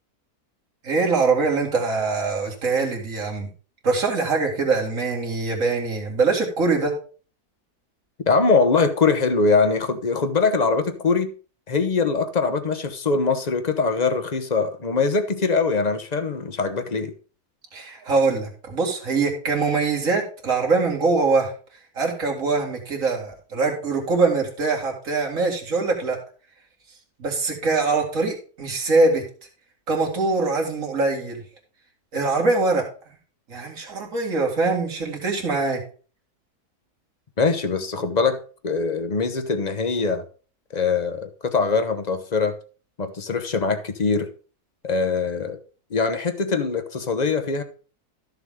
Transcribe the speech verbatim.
ايه العربية اللي انت قلتها لي دي يا عم؟ رشح لي حاجة كده، ألماني ياباني، بلاش الكوري ده. يا عم والله الكوري حلو، يعني خد خد بالك العربيات الكوري هي اللي اكتر عربيات ماشيه في السوق المصري، قطع غير رخيصه، مميزات كتير قوي. انا مش فاهم مش عاجباك ليه؟ هقول لك، بص، هي كمميزات العربية من جوه وهم اركب وهم كده، رك- ركوبة مرتاحة بتاع ماشي، مش هقول لك لا. بس ك على الطريق مش ثابت. كموتور عزم قليل. العربية ورق. يعني مش عربية، فاهم؟ مش اللي تعيش معاه. ماشي، بس خد بالك آه، ميزه ان هي آه، قطع غيرها متوفره، ما بتصرفش معاك كتير. آه، يعني حته الاقتصاديه فيها